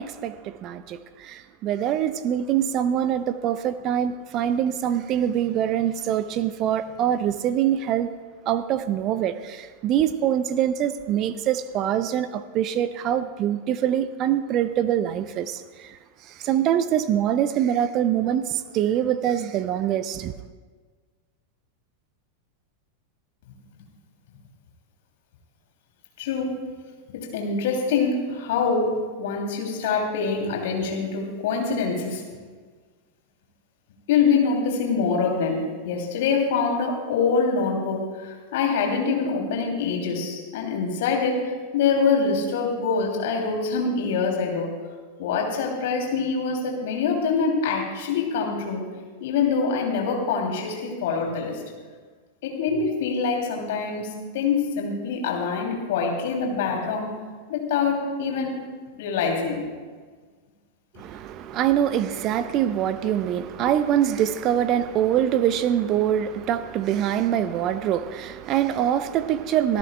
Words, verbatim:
Expected magic. Whether it's meeting someone at the perfect time, finding something we weren't searching for, or receiving help out of nowhere, these coincidences makes us pause and appreciate how beautifully unpredictable life is. Sometimes the smallest miracle moments stay with us the longest. True. It's interesting how once you start paying attention to coincidences, you'll be noticing more of them. Yesterday, I found an old notebook I hadn't even opened in ages, and inside it, there was a list of goals I wrote some years ago. What surprised me was that many of them had actually come true, even though I never consciously followed the list. It made me feel like sometimes things simply aligned quietly in the background without even realizing. I know exactly what you mean. I once discovered an old vision board tucked behind my wardrobe, and off the picture